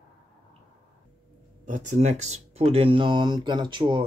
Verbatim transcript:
That's the next pudding now. I'm gonna throw